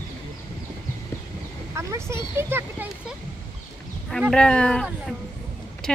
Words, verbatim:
আমরা safety jacket আইছে আমরা